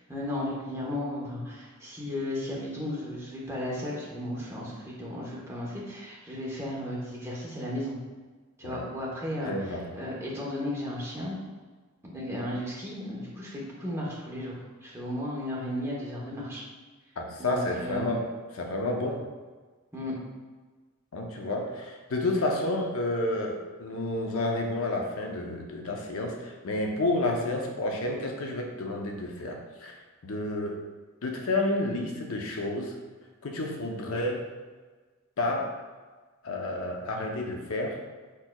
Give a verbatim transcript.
Heu, non, régulièrement, enfin, si, heu, si admettons je je vais pas à la salle parce que bon, je suis inscrit dans je veux pas m'inscrire, je vais faire, heu, des exercices à la maison, tu vois? Ou après, heu D'accord. heu, étant donné que j'ai un chien, donc un husky, du coup, je fais beaucoup de marche tous les jours. Je fais au moins une heure et demie à deux heures de marche. Ah ça, c'est Donc heu vraiment c'est vraiment bon. Mmh. Hein, tu vois? De toute façon, heu, nous arrivons à la fin de de ta séance, mais pour la séance prochaine, qu'est-ce que je vais te demander de faire? De de te faire une liste de choses que tu voudrais pas, heu, arrêter de faire